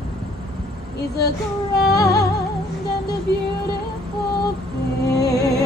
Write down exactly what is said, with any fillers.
is a grand and a beautiful thing.